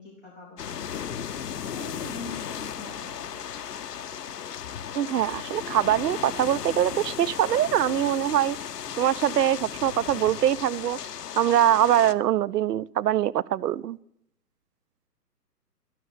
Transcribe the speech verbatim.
হ্যাঁ, আসলে খাবার নিয়ে কথা বলতে গেলে তো শেষ হবে না। আমি মনে হয় তোমার সাথে সবসময় কথা বলতেই থাকবো। আমরা আবার অন্যদিন খাবার নিয়ে কথা বলবো।